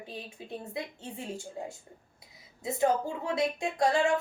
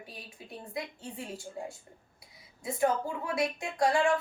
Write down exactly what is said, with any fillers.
Eight fittings দের easily চলে আসবে। Just অপূর্ব দেখতে, কালার